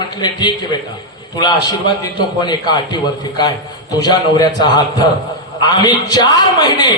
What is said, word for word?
म्हटले ठीक आहे बेटा, तुला आशीर्वाद देतो पण एका अटीवरती. काय? तुझ्या नवऱ्याचा हात धर, आम्ही चार महिने